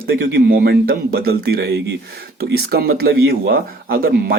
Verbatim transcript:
क्योंकि मोमेंटम बदलती रहेगी। तो इसका मतलब ये हुआ अगर